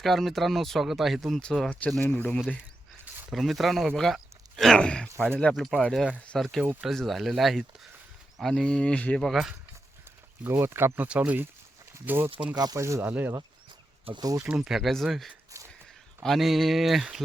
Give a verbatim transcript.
नमस्कार मित्रांनो, स्वागत आहे तुमचं आजच्या नवीन व्हिडिओमध्ये. तर मित्रांनो बघा, फायनली आपल्या पाड्यासारख्या उपटाचे झालेले आहेत आणि हे बघा गवत कापणं चालू आहे. गवत पण कापायचं झालं आहे, आता फक्त उचलून फेकायचं आणि